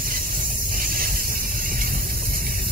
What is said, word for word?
(no speech)